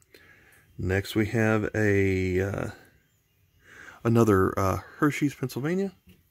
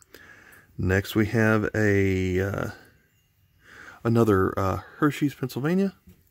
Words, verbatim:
Next we have a uh, another uh, Hershey's, Pennsylvania.